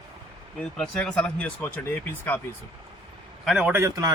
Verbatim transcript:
మీరు ప్రత్యేకంగా సెలెక్షన్ చేసుకోవచ్చండి ఏ పీస్ కా పీసు. కానీ ఒకటే చెప్తున్నా,